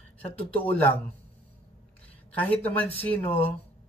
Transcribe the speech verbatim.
sa totoo lang, kahit naman sino